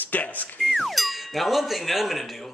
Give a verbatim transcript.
desk. Now one thing that I'm gonna do